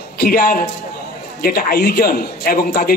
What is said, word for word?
ক্রীড়ার যেটা আয়োজন এবং তাদের